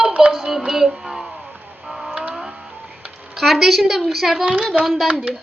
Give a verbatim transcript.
basıldı. Kardeşim de bilgisayarda oynuyor da ondan diyor.